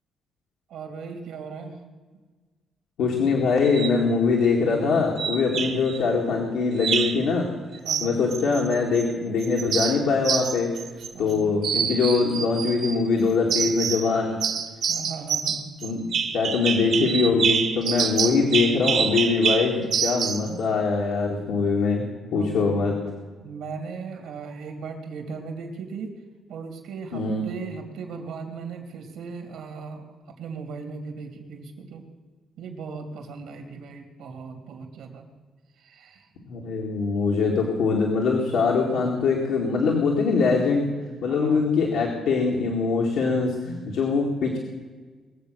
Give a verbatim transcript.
और भाई क्या हो रहा है? कुछ नहीं भाई, मैं मूवी देख रहा था। वो भी अपनी जो शाहरुख खान की लगी हुई थी ना। हाँ तो मैं हाँ। सोचा मैं देख देखने तो जा नहीं पाया वहाँ पे। तो इनकी जो लॉन्च हुई थी मूवी दो हज़ार तेईस में, जवान, हाँ हाँ हाँ हाँ। तुम शायद तुमने देखी भी होगी। तो मैं वही देख रहा हूँ अभी भी भाई। क्या मज़ा आया यार उस मूवी में, पूछो मत। मैंने अ, एक बार थिएटर में देखी थी। और उसके हफ्ते हम्म। हफ्ते भर बाद मैंने फिर से अ, अपने मोबाइल में भी देखी थी उसको। तो मुझे बहुत पसंद आई थी भाई, बहुत बहुत ज़्यादा। अरे मुझे तो खुद मतलब शाहरुख खान तो एक मतलब बोलते हैं ना लेजेंड। मतलब हाँ। उनकी एक्टिंग, इमोशंस, जो वो